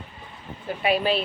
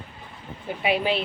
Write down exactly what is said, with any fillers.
So time అయ్యింది.